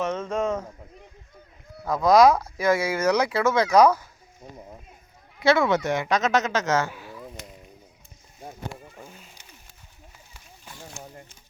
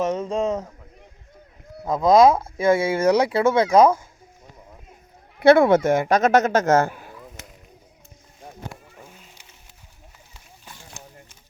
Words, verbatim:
ಹೊಲ್ದು ಅಪ್ಪ ಇವಾಗ ಇದೆಲ್ಲ ಕೆಡಬೇಕಾ? ಕೆಡ್ರು ಮತ್ತೆ ಟಕ ಟಕ ಟಕ